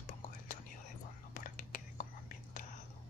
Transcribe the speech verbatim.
pongo el sonido de fondo para que quede como ambientado.